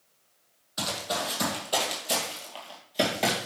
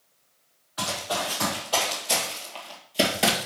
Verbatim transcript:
(no speech)